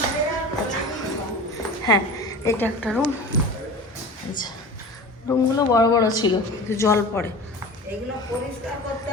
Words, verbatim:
হ্যাঁ এটা একটা রুম। আচ্ছা রুমগুলো বড় বড় ছিল, জল পড়ে। এগুলো পরিষ্কার করতে